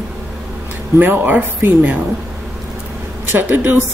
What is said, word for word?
male or female. Chuck the deuce.